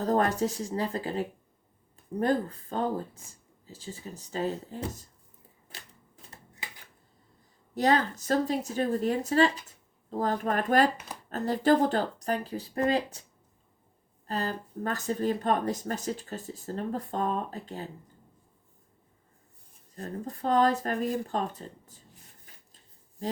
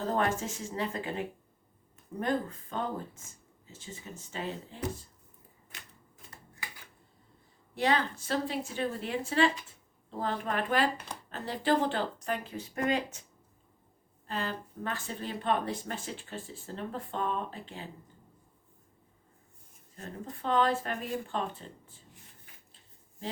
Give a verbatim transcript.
Otherwise, this is never going to move forwards. It's just going to stay as it is. Yeah, something to do with the internet, the World Wide Web, and they've doubled up. Thank you, Spirit. Um, massively important, this message, because it's the number four again. So number four is very important.